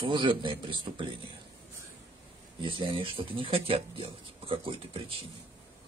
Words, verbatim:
служебное преступление, если они что-то не хотят делать по какой-то причине.